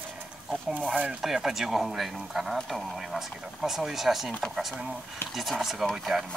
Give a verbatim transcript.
ここも入るとやっぱりじゅうごふんぐらいいるんかなと思いますけど、まあ、そういう写真とかそういうも実物が置いてあります。